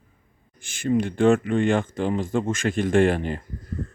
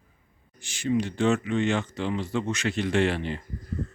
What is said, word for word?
Şimdi dörtlüyü yaktığımızda bu şekilde yanıyor.